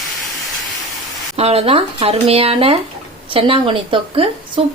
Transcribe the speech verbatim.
அவ்வளவுதான், அருமையான சென்னாங்கண்ணி தொக்கு சூப்பர்.